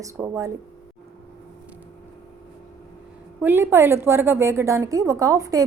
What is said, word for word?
వేసుకోవాలి. ఉల్లిపాయలు త్వరగా వేగడానికి ఒక హాఫ్ టేబుల్